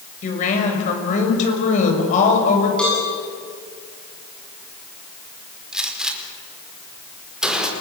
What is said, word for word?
He ran from room to room all over the